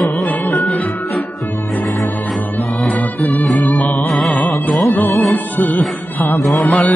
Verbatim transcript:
떠나든 마더러스 하도 말